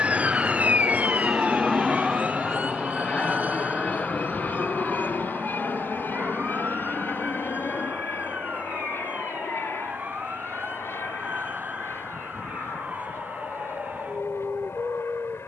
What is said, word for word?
(no speech)